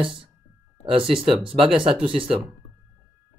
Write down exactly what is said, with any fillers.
uh, sistem sebagai satu sistem.